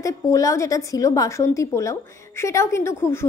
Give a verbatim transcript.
পোলাও যেটা ছিল বাসন্তী পোলাও সেটাও কিন্তু খুব